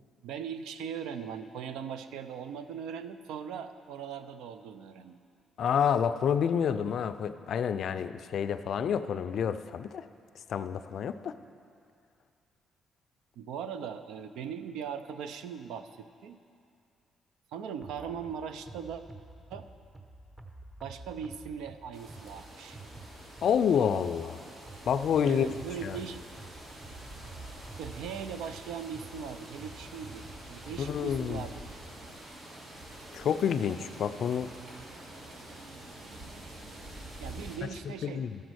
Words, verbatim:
Ben ilk şeyi öğrendim. Hani Konya'dan başka yerde olmadığını öğrendim. Sonra oralarda da olduğunu öğrendim. Aa bak bunu bilmiyordum ha. Aynen yani şeyde falan yok, onu biliyoruz tabii de. İstanbul'da falan yok da. Bu arada e, benim bir arkadaşım bahsetti. Sanırım Kahramanmaraş'ta da başka bir isimle aynısı varmış. Allah Allah. Bak o ilginç ya. H ile başlayan bir isim var. Değişik hmm. bir isim var. Çok ilginç. Bak onu. Ya bildiğin işte şey.